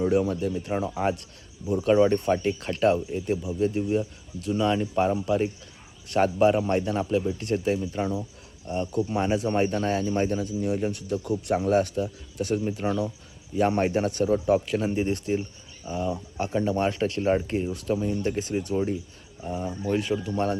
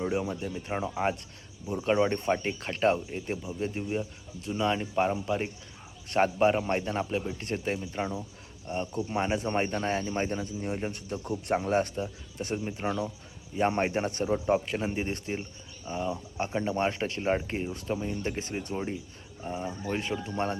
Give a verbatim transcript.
व्हिडिओमध्ये मित्रांनो आज भोरकडवाडी फाटे खटाव येथे भव्य दिव्य जुनं आणि पारंपरिक सातबारा मैदान आपल्या भेटीस येतं आहे मित्रांनो। खूप मानाचं मैदान आहे आणि मैदानाचं नियोजनसुद्धा खूप चांगलं असतं। तसंच मित्रांनो या मैदानात सर्व टॉपचे नंदी दिसतील। अखंड महाराष्ट्राची लाडकी रुस्तम हिंद केसरी जोडी मोहिल शेठ धुमाल